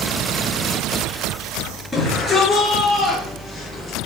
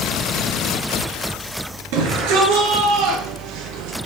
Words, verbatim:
(no speech)